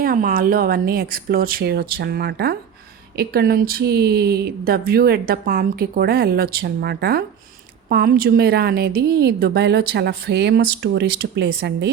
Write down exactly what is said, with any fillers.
ఆ మాల్లో అవన్నీ ఎక్స్ప్లోర్ చేయవచ్చు అనమాట. ఇక్కడ నుంచి ద వ్యూ ఎట్ ద పామ్కి కూడా వెళ్ళొచ్చు అనమాట. పామ్ జుమేరా అనేది దుబాయ్లో చాలా ఫేమస్ టూరిస్ట్ ప్లేస్ అండి.